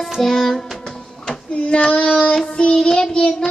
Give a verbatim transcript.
на серебряном